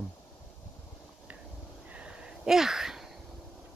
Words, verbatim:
Эх,